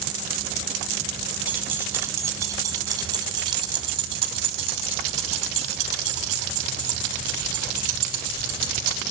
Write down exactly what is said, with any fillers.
(no speech)